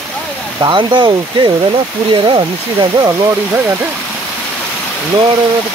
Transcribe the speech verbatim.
धान त केही हुँदैन पुरिएर निस्किजान्छ लोडिङ छ गाँठा लोडेर